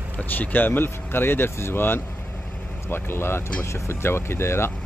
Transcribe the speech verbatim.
هادشي كامل في القريه ديال فزوان. تبارك الله، نتوما شوفوا الدواء كي دايره.